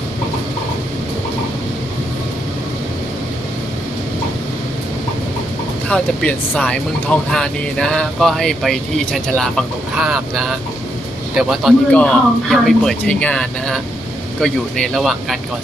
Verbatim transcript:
ถ้าจะเปลี่ยนสายเมืองทองธานีนะฮะก็ให้ไปที่ชานชาลาฝั่งตรงข้ามนะฮะแต่ว่าตอนนี้ก็ยังไม่เปิดใช้งานนะฮะก็อยู่ในระหว่างการก่อ